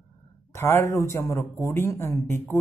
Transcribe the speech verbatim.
third रोचे हमर coding and decoding